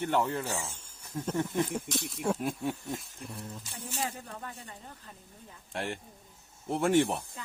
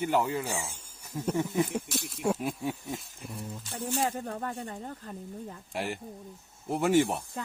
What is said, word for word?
กินเหล้าอยู่เลยตอนนี้แม่จะบอกว่าจะไหนแล้วค่ะนี่หนูอยากไปโอ้วันนี้บ่